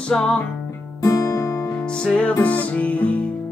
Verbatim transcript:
song, sail the sea.